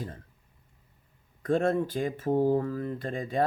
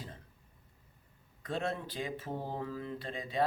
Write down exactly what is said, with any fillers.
그런 제품들에 대한